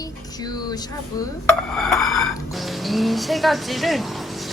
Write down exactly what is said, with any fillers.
큐 샤브 이 세 가지를